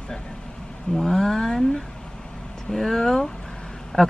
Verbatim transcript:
Second. One, two. Okay.